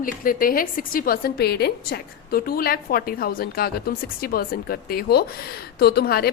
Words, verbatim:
लिख लेते हैं sixty percent paid in check. तो टू लैख फोर्टी थाउजेंड का अगर तुम सिक्सटी परसेंट करते हो तो तुम्हारे